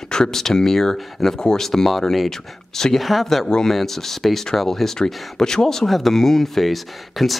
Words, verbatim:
trips to Mir, and of course the modern age. So you have that romance of space travel history, but you also have the moon phase, conceptually